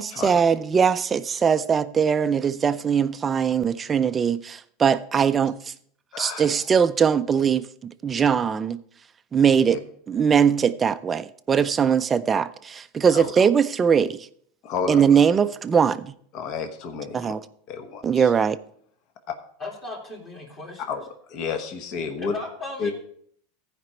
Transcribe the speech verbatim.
said, yes, it says that there, and it is definitely implying the Trinity, but I don't, they still don't believe John made it, meant it that way. What if someone said that? Because if they were three Hold in on. the name of one, don't ask too many uh-huh. You're right. I, That's not too many questions. I was, yeah, she said, what?